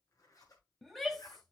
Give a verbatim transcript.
Miss